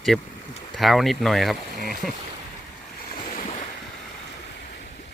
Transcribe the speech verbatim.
เจ็บเท้านิดหน่อยครับ